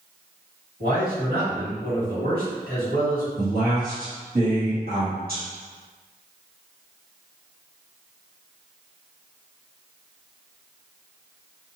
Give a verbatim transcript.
Why is monotony one of the worst as well as Last Day Out.